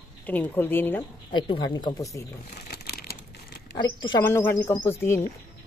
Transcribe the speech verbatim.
একটু নিমখোল দিয়ে নিলাম আর একটু ভার্মি কম্পোস্ট দিয়ে নিলাম, আর একটু সামান্য ভার্মি কম্পোস্ট দিয়ে নিই,